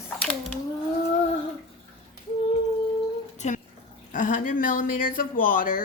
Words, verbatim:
one hundred millimeters of water.